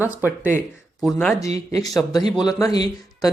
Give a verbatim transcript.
पटते. पूर्णाजी एक शब्दही बोलत नाही.